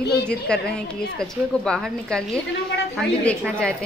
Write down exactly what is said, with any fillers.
लोग जिद कर रहे हैं कि इस कछुए को बाहर निकालिए, हम भी देखना चाहते हैं।